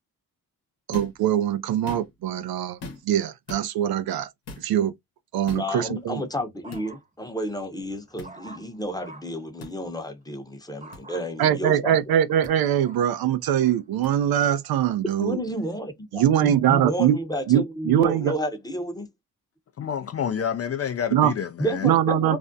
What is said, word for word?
Oh boy, want to come up, but uh, yeah, that's what I got. If you're on nah, Christian, I'm, I'm gonna talk to Iz. I'm waiting on Iz because he, he know how to deal with me. You don't know how to deal with me, family. That ain't hey, your hey, hey, hey, hey, hey, hey, bro. I'm gonna tell you one last time, dude. What did you want? You ain't gotta. You, want me by you, you, you, you ain't know got, how to deal with me. Come on, come on, y'all, man. It ain't got to no, be that, man. No, no, no.